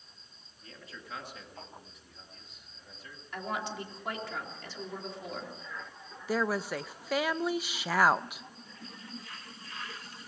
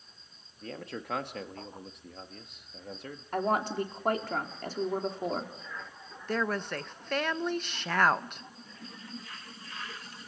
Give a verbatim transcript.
The amateur constantly overlooks the obvious. I've answered. I want to be quite drunk, as we were before. There was a family shout.